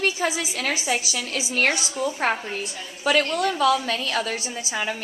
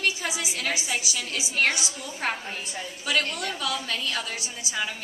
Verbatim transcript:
Because this intersection is near school property, but it will involve many others in the town of